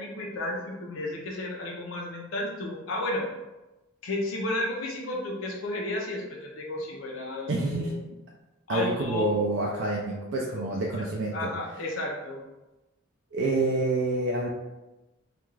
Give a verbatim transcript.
algo y tal, si tuviese que ser algo más mental, tú, ah, bueno, que si fuera algo físico, ¿tú qué escogerías? Y después yo te digo si fuera algo, Algo algo, como académico, pues como de conocimiento. ajá, exacto. Eh,